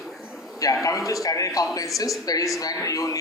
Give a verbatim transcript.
Yeah, coming to statutory compliances, that is when you need